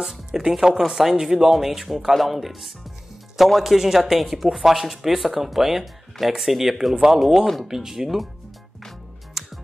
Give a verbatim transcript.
ele tem que alcançar individualmente com cada um deles. Então aqui a gente já tem aqui por faixa de preço a campanha, né, que seria pelo valor do pedido.